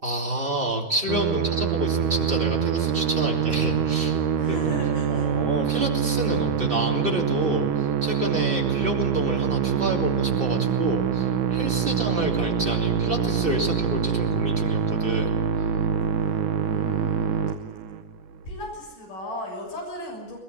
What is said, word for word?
아, 칠秒운동 찾아보고 있으면 진짜 내가 테니스 추천할게. 그리고 어, 필라테스는 어때? 나 안 그래도 최근에 근력 운동을 하나 추가해보고 싶어가지고 헬스장을 갈지 아니면 필라테스를 시작해볼지 좀 고민 중이었거든. 필라테스가 여자들의 운동,